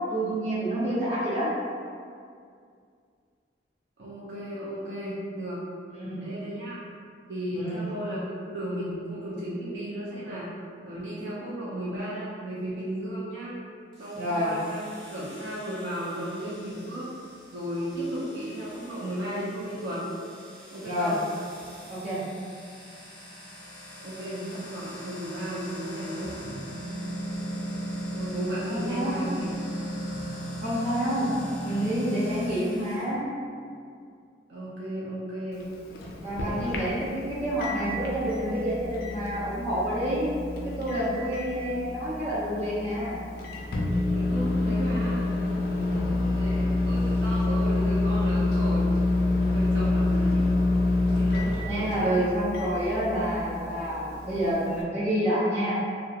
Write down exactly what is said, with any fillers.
tôi tôi nghe tụi nó miêu tả vậy đó. Ok, ok, được. Ừ. Ê, thế nhá. Thì theo Ừ. tôi là cung đường mình cung đường chính mình đi nó sẽ là ờ, đi theo quốc lộ mười ba về phía Bình Dương nhá. Xong Rồi. qua Phan Rợ Sao rồi vào Đồng Yên Bình Phước rồi tiếp tục đi theo quốc lộ mười ba đến Buôn Mê Thuột. Ok Rồi. chưa? Ok. Ok, thế xong khoảng tầm mười ba giờ mình sẽ về luôn. Rồi bố bạn Không nghỉ ngơi sao, đi. không sao, mình đi để trải nghiệm mà. Ok, ok. Và và như vậy cái cái kế hoạch này của gia đình là bây giờ gia đình là ủng hộ bà đi, chứ tôi là tôi nói cái là được liền nè. Ừ, thế mà. Thế tôi tự do rồi, đứa con lớn rồi. Đời chồng làm gì? Nha rồi xong rồi á là là bây giờ mình phải ghi lại nha.